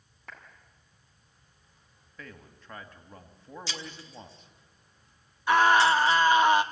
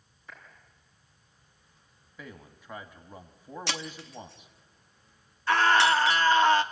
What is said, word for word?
Phelan tried to run four ways at once. Ah!